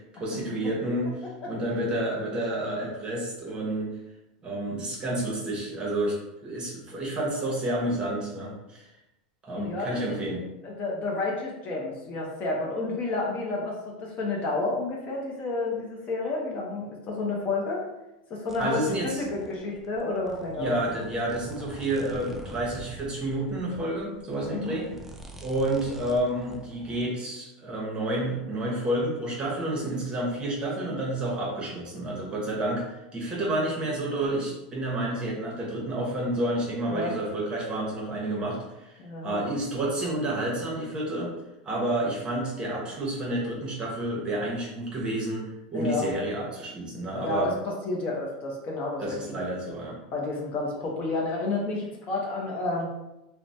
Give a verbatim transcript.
Prostituierten und dann wird er, wird er äh, erpresst und ähm, das ist ganz lustig. Also ich, ist, ich fand es doch sehr amüsant. Ne? Ähm, Ja, kann ich also empfehlen. The, The Righteous Gems, ja, sehr gut. Und wie, la- wie, la- was hat das für eine Dauer ungefähr, diese, diese Serie? Wie lang ist das so eine Folge? Ist das so eine Also es sind jetzt, halbstündige Geschichte oder was längeres? ja, d- ja, das sind so viel, äh, dreißig, vierzig Minuten eine Folge, sowas im Mhm. Dreh. Und ähm, die geht ähm, neun, neun Folgen pro Staffel und es sind insgesamt vier Staffeln und dann ist auch abgeschlossen. Also Gott sei Dank. Die vierte war nicht mehr so doll. Ich bin der Meinung, sie hätten nach der dritten aufhören sollen. Ich denke mal, weil die Ja, so erfolgreich war, haben sie noch eine gemacht. ja. Äh, die ist trotzdem unterhaltsam, die vierte. Aber ich fand, der Abschluss von der dritten Staffel wäre eigentlich gut gewesen, um die Ja, Serie abzuschließen. Ne? ja, das Aber passiert ja öfters, genau das ist deswegen, leider so, ja. bei diesen ganz populären. Erinnert mich jetzt gerade an